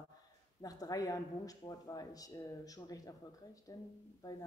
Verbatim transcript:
nach drei Jahren Bogensport war ich äh, schon recht erfolgreich, denn bei einer